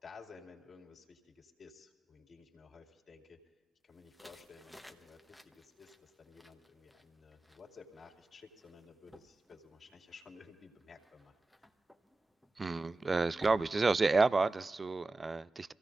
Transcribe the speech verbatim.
da sein, wenn irgendwas Wichtiges ist. Wohingegen ich mir häufig denke, ich kann mir nicht vorstellen, wenn irgendwas Wichtiges ist, dass dann jemand irgendwie einem eine WhatsApp-Nachricht schickt, sondern da würde sich die Person wahrscheinlich ja schon irgendwie bemerkbar machen. Hm, äh, das glaube ich. Das ist ja auch sehr ehrbar, dass du äh, dich